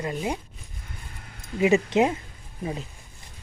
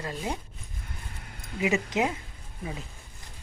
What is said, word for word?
ಅದರಲ್ಲಿ ಗಿಡಕ್ಕೆ ನೋಡಿ